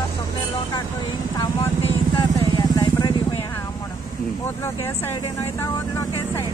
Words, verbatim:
सगळे लोकांक हिंग थांबोन ती इंत लायब्ररी खूंय आहा म्हण ओदलो हे सायडीन वयता ओदलो हे सायडीन